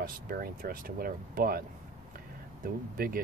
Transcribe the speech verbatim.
thrust, bearing thrust, or whatever. But the big